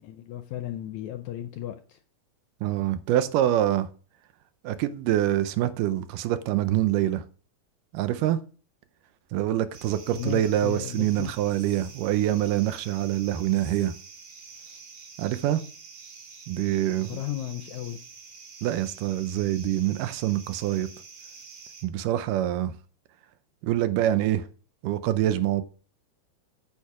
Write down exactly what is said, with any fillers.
يعني اللي هو فعلا بيقدر قيمة الوقت. اه انت يا اسطى اكيد سمعت القصيدة بتاع مجنون ليلى، عارفها؟ اللي بقول لك تذكرت ليلى سمعت والسنين بس. الخوالية وايام لا نخشى على اللهو ناهية، عارفها دي؟ بصراحة ما مش قوي. لا يا اسطى ازاي، دي من احسن القصايد بصراحة. يقول لك بقى يعني ايه، وقد يجمع